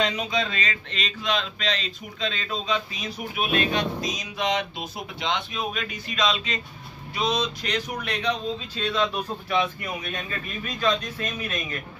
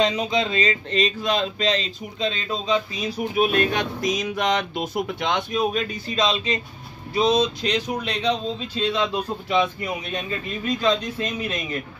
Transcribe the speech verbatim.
इनों का रेट एक हजार रुपया एक सूट का रेट होगा। तीन सूट जो लेगा तीन हजार दो सौ पचास के हो गए डीसी डाल के। जो छः सूट लेगा वो भी छः हजार दो सौ पचास के होंगे, यानी कि डिलीवरी चार्जेस सेम ही रहेंगे।